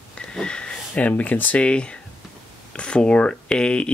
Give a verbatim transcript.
And we can say for A